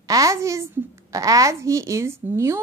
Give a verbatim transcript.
as his as he is new